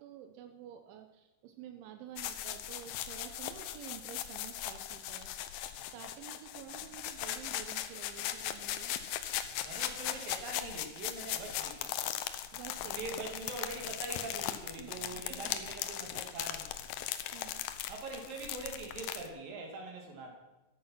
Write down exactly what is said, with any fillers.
तो जब वो अ, उसमें माधवन आता है तो थोड़ा-सा ना उसमें इंटरेस्ट आना स्टार्ट होता है। स्टार्टिंग में तो थोड़ा-सा मुझे बोरिंग बोरिंग सी लग रही थी वो मूवी। मैंने तो ये कहता नहीं देखी है, मैंने बस बस ये बस मुझे ऑलरेडी पता है क्या पूरी तो कहता नहीं है कोई मतलब था। हाँ पर इसमें भी थोड़े चेंजेस कर दिए ऐसा मैंने सुना था।